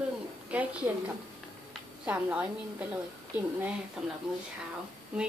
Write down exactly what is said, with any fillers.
ขึ้นใกล้เคียงกับสามร้อยมิลไปเลยอิ่มแน่สำหรับมื้อเช้ามื้อ